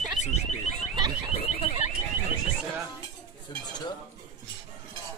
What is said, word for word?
Zu spät. Findest du?